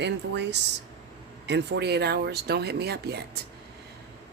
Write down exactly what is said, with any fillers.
invoice in forty-eight hours, don't hit me up yet.